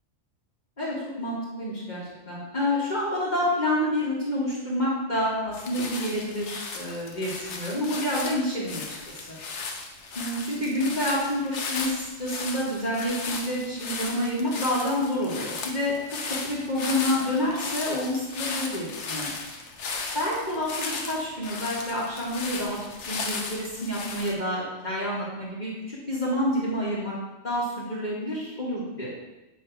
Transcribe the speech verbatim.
Evet, çok mantıklıymış gerçekten. Eee, şu an bana daha planlı bir rutin oluşturmak da aslında iyi gelebilir, eee, diye düşünüyorum ama biraz da endişeliyim açıkçası. Imm, çünkü günlük hayatın koşturması sırasında düzenli etkinlikler için zaman ayırmak bazen zor oluyor. Bir de çok katı bir programa dönerse olması da zor diye düşünüyorum. Belki bu hafta birkaç gün özellikle akşamları daha tuttuğum bir resim yapma ya da hikâye anlatma gibi küçük bir zaman dilimi ayırmak daha sürdürülebilir olur gibi.